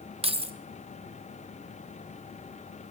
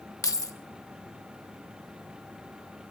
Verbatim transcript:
(no speech)